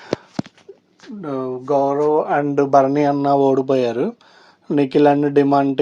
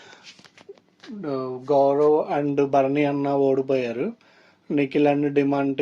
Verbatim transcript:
Gaurav and బర్నీ అన్న ఓడిపోయారు. Nikhil and demand